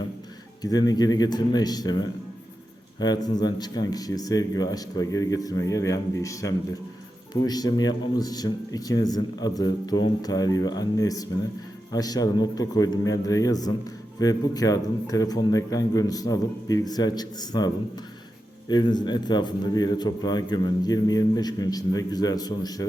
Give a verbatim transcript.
Gideni geri getirme işlemi, hayatınızdan çıkan kişiyi sevgi ve aşkla geri getirmeye yarayan bir işlemdir. Bu işlemi yapmamız için ikinizin adı, doğum tarihi ve anne ismini aşağıda nokta koyduğum yerlere yazın ve bu kağıdın telefonun ekran görüntüsünü alıp bilgisayar çıktısını alın. Evinizin etrafında bir yere toprağa gömün. yirmi yirmi beş gün içinde güzel sonuçları